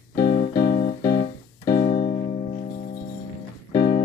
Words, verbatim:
(no speech)